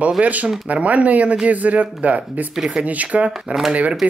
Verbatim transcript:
Ball version. Нормальный, я надеюсь, заряд. Да, без переходничка. Нормальный европейский.